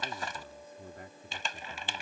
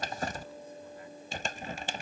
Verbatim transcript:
So we're back.